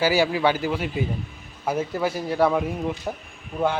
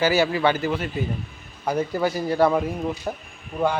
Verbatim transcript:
গাড়ি আপনি বাড়িতে বসেই পেয়ে যান। আর দেখতে পাচ্ছেন যেটা আমার রিং রোডটা পুরো